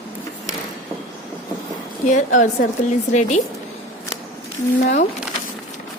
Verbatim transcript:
Here our circle is ready. Now